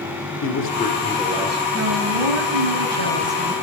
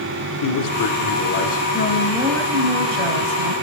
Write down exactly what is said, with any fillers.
He whispered me the license.